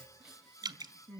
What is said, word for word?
(no speech)